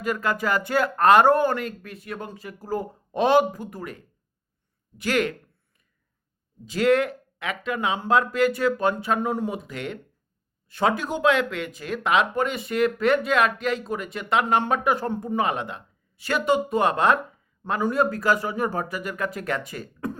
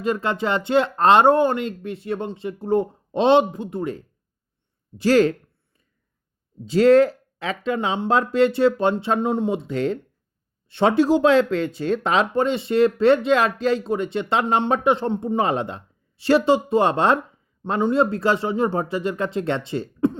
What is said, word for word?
এর কাছে আছে আরো অনেক বেশি, এবং সেগুলো অদ্ভুতুড়ে। যে যে একটা নাম্বার পেয়েছে পঞ্চান্নর মধ্যে, সঠিক উপায়ে পেয়েছে, তারপরে সে ফের যে আরটিআই করেছে তার নাম্বারটা সম্পূর্ণ আলাদা। সে তথ্য আবার মাননীয় বিকাশ রঞ্জন ভট্টাচার্যের কাছে গেছে।